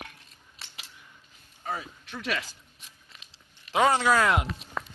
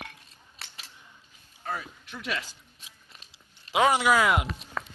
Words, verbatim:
All right, true test. Throw it on the ground.